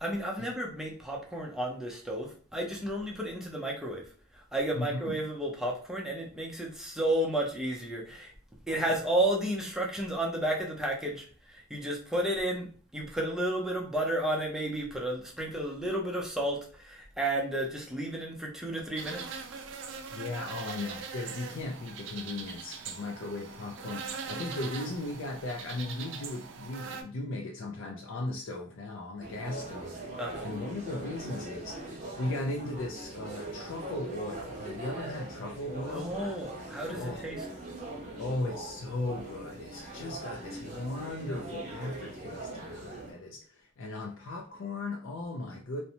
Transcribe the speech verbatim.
I mean, I've never made popcorn on the stove. I just normally put it into the microwave. I get microwavable popcorn, and it makes it so much easier. It has all the instructions on the back of the package. You just put it in, you put a little bit of butter on it, maybe put a sprinkle a little bit of salt, and uh, just leave it in for two to three minutes. Yeah, oh yeah, because you can't beat the convenience of microwave popcorn. I think the reason we got back, I mean, we do we do make it sometimes on the stove now, on the gas stove. Uh, and one of the reasons is we got into this uh, truffle oil. Have you ever had truffle oil? Oh, how does it taste? Oh, it's so good. It's just got this wonderful aftertaste. And on popcorn, oh my good